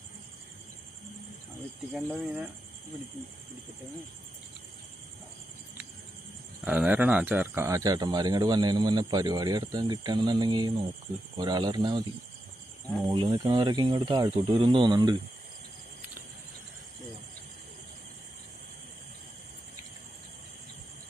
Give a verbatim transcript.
വെട്ടിക്കണ്ട മീനെ പിടിക്കട്ടെ. അത് നേരാണ്. ആ ചേർക്ക ആ ചേട്ടന്മാരിങ്ങോട്ട് വന്നതിന് മുന്നേ പരിപാടി എടുത്താൽ കിട്ടണമെന്നുണ്ടെങ്കിൽ നോക്ക്, ഒരാളറിഞ്ഞാൽ മതി. മുകളിൽ നിൽക്കുന്നവരൊക്കെ ഇങ്ങോട്ട് താഴത്തോട്ട് വരും തോന്നുന്നുണ്ട്.